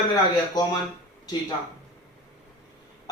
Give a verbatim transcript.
मेरा आ गया common theta.